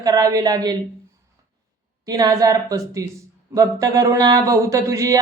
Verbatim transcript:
करावे लागेल तीन हजार पस्तीस. भक्त करुणा बहुत तुझी